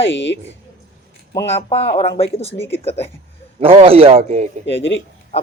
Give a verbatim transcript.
baik, mengapa orang baik itu sedikit katanya? Oh iya, oke oke. Ya jadi